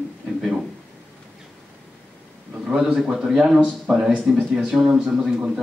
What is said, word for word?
en Perú. Los roedores ecuatorianos, para esta investigación nos hemos encontrado